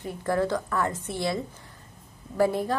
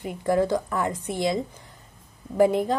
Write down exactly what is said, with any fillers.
treat करो तो R C L बनेगा